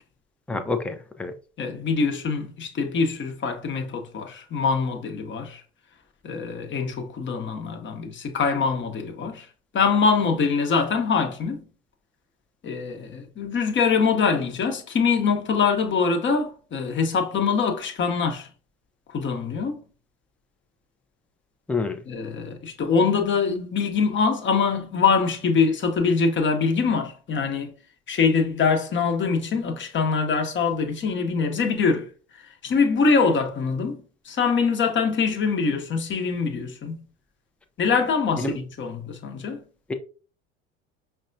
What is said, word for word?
Ha, okey. Evet. Evet, biliyorsun işte bir sürü farklı metot var. Mann modeli var. Ee, en çok kullanılanlardan birisi. Kaymal modeli var. Ben Mann modeline zaten hakimim. Ee, rüzgarı modelleyeceğiz. Kimi noktalarda bu arada e, hesaplamalı akışkanlar kullanılıyor. Hmm. Ee, işte onda da bilgim az ama varmış gibi satabilecek kadar bilgim var. Yani şeyde dersini aldığım için, akışkanlar dersi aldığım için yine bir nebze biliyorum. Şimdi buraya odaklanalım. Sen benim zaten tecrübemi biliyorsun, C V'mi biliyorsun. Nelerden bahsedeyim Benim çoğunlukla sence?